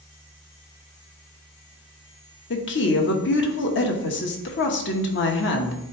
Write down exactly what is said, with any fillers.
The key of a beautiful edifice is thrust into my hand.